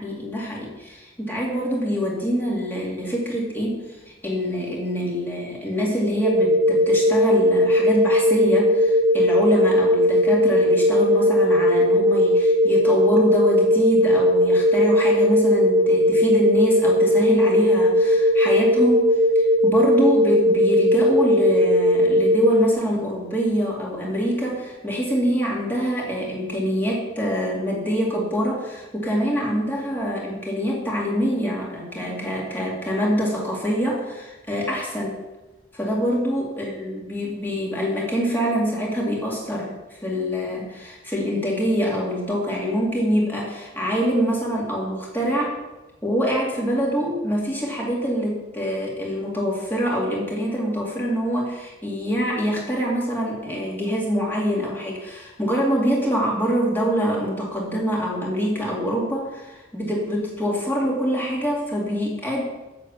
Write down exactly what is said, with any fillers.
حقيقي، ده حقيقي. أنت عارف برضه بيودينا ل لفكرة إيه، إن إن ال الناس اللي هي بت بتشتغل حاجات بحثية، العُلما أو الدكاترة اللي بيشتغلوا مثلًا على إن هم ي يطوّروا دوا جديد أو يخترعوا حاجة مثلًا ت تفيد الناس أو تسهّل عليها حياتهم، برضه ب بيلجأوا ل لدول مثلًا أوروبية أو أمريكا، بحيث إن هي عندها آآ إمكانيات آه، مادية جبارة، وكمان عندها إمكانيات تعليمية ك ك ك كمادة ثقافية آآ أحسن. فده برضه آآ بي بيبقى المكان فعلًا ساعتها بيأثّر في ال في الإنتاجية أو الطاقة، يعني ممكن يبقى عالم مثلًا أو مخترع وهو قاعد في بلده ما فيش الحاجات اللي ت المتوفّرة أو الإمكانيات المتوفّرة إن هو يع يخترع مثلًا آآ جهاز معيّن أو حاجة، مجرّد ما بيطلع برّه في دولة متقدّمة أو أمريكا أو أوروبا بت بتتوفّر له كل حاجة، فبيقد